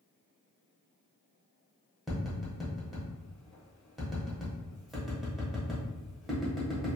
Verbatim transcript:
(no speech)